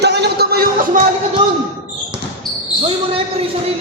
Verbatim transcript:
Tangin ang tumayo ka, sumali ka doon! Gawin mo referee sarili.